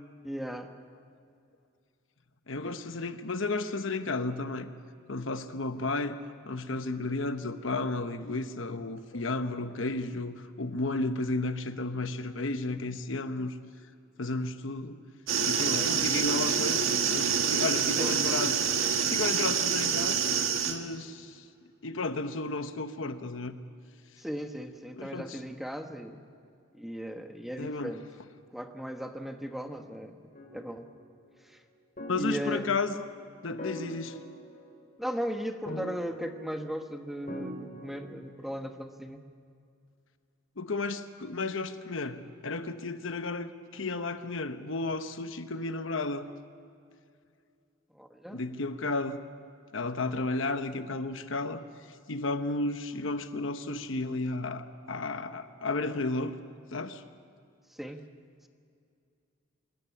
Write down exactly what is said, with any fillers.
Yeah. Eu gosto de fazer em... Mas eu gosto de fazer em casa também. Quando faço com o meu pai, vamos buscar os ingredientes, o pão, a linguiça, o fiambre, o queijo, o molho, depois ainda acrescentamos mais cerveja, aquecemos, fazemos tudo. E pronto, fica igual ao coisa. Olha, fica mais barato. Fica mais barato fazer em casa. Mas... E pronto, temos o nosso conforto, estás a ver? Sim, sim, sim. Mas Também já pronto, fiz em casa e, e, eh, e é é bom. diferente. Claro que não é exatamente igual, mas é, é bom. Mas E, hoje por eh, acaso, diz, diz, diz. não, não, ia-te perguntar eh, o que é que mais gostas de, de comer de, por além da francesinha. O que eu mais, mais gosto de comer era o que eu te ia dizer agora que ia lá comer. Vou ao sushi com a minha namorada. Olha, Daqui a bocado ela está a trabalhar, daqui a bocado vou buscá-la e vamos, e vamos comer ao sushi ali à, à, à beira do Rio Douro, sabes? sim.